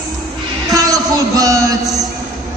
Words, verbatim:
colorful birds,